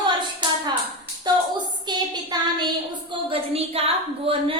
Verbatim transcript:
वर्ष का था तो उसके पिता ने उसको गजनी का गवर्नर